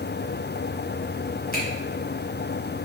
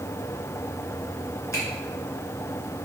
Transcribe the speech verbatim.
(no speech)